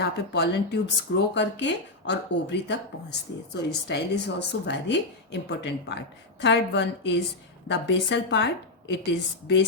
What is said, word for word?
यहाँ पे pollen tubes grow करके और ovary तक पहुँचती है. So style is also very important part. Third one is the basal part. It is base